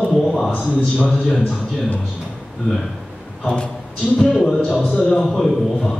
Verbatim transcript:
魔法是奇幻世界很常见的东西嘛，对不对？好，今天我的角色要会魔法，